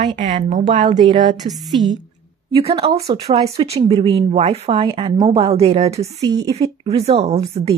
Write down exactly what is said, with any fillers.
and mobile data to C. You can also try switching between Wi-Fi and mobile data to see if it resolves the